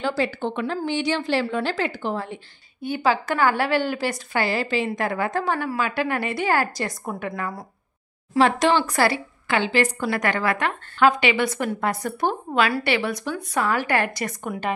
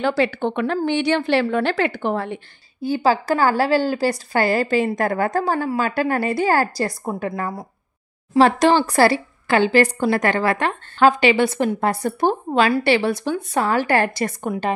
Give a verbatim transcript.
లో పెట్టుకోకుండా మీడియం ఫ్లేమ్లోనే పెట్టుకోవాలి. ఈ పక్కన అల్లం వెల్లుల్లి పేస్ట్ ఫ్రై అయిపోయిన తర్వాత మనం మటన్ అనేది యాడ్ చేసుకుంటున్నాము. మొత్తం ఒకసారి కలిపేసుకున్న తర్వాత హాఫ్ టేబుల్ స్పూన్ పసుపు, one table spoon salt add చేసుకుంటాను.